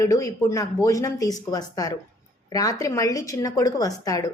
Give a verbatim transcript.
ఇప్పుడు నాకు భోజనం తీసుకువస్తారు. రాత్రి మళ్ళీ చిన్న కొడుకు వస్తాడు.